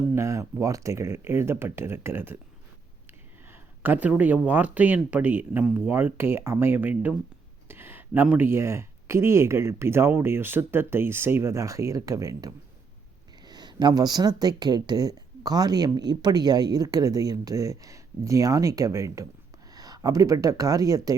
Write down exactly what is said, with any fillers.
சொன்ன வார்த்தைகள் எழுதப்பட்டிருக்கிறது. கர்த்தருடைய வார்த்தையின்படி நம் வாழ்க்கை அமைய வேண்டும். நம்முடைய கிரியைகள் பிதாவுடைய சுத்தத்தை செய்வதாக இருக்க வேண்டும். நாம் வசனத்தை கேட்டு காரியம் இப்படியாய் இருக்கிறது என்று தியானிக்க வேண்டும். அப்படிப்பட்ட காரியத்தை